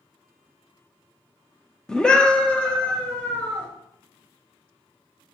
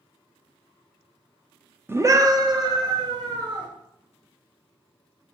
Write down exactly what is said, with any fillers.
No!